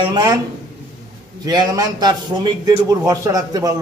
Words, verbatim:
chairman chairman তার শ্রমিকদের উপর ভরসা রাখতে পারল